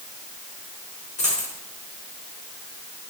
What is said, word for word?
(no speech)